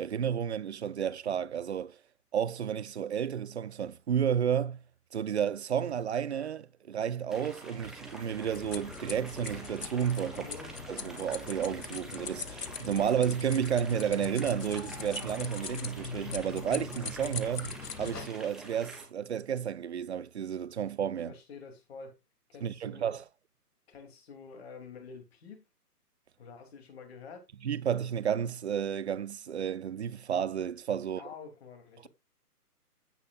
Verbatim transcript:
Erinnerungen ist schon sehr stark. Also auch so, wenn ich so ältere Songs von früher höre, so dieser Song alleine reicht aus, um, mich, um mir wieder so direkt so eine Situation vor den Kopf, also vor auf die Augen zu rufen. So, das, normalerweise kann ich mich gar nicht mehr daran erinnern, so, das wäre schon lange vom Gedächtnis gestrichen, aber sobald ich diesen Song höre, habe ich so, als wäre es als wär's gestern gewesen, habe ich diese Situation vor Ich mir. verstehe das voll. Das finde ich Kennst schon du, krass. kennst du ähm, Lil Peep? Oder hast du die schon mal gehört? Piep hatte ich eine ganz, äh, ganz äh, intensive Phase. Es war Ich so auch, Mann. Ich,